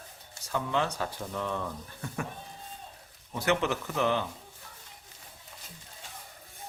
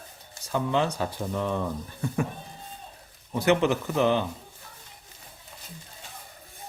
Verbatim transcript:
삼만 사천 원. 어, 생각보다 크다.